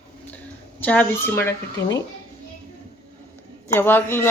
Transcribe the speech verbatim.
ಚಹಾ ಬಿಸಿ ಮಾಡೋಕೆ ಇಟ್ಟೀನಿ. ಯಾವಾಗಲೂ